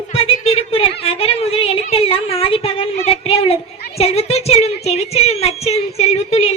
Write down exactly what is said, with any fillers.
முப்பது திருக்குறள் அகர முதல் எழுத்தெல்லாம் ஆதிபகன் முதற்றே உள்ளது. செல்வத்துள் செல்வம் செவிச்செல்வம் அச்செல்வம் செல்வத்துள்